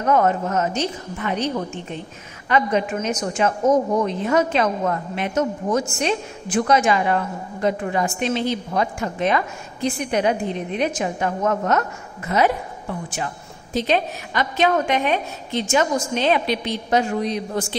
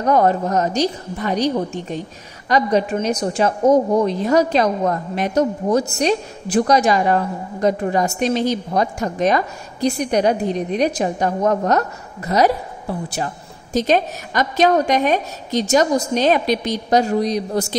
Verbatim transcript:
और वह अधिक भारी होती गई। अब गट्टू ने सोचा, ओहो, यह क्या हुआ? मैं तो बोझ से झुका जा रहा हूँ। गट्टू रास्ते में ही बहुत थक गया। किसी तरह धीरे धीरे चलता हुआ वह घर पहुँचा। ठीक है। अब क्या होता है कि जब उसने अपने पीठ पर रुई उसके